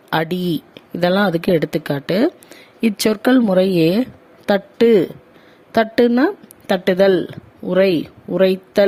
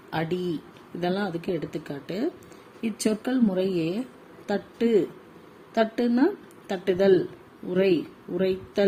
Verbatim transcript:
அடி இதெல்லாம் அதுக்கு எடுத்துக்காட்டு. இச்சொற்கள் முறையே தட்டு, தட்டுன்னா தட்டுதல், உரை, உரைத்தல்,